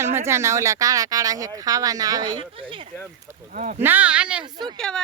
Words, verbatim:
મજાના ઓલા કાળા કાળા હે ખાવાના આવે ના આને શું કહેવાય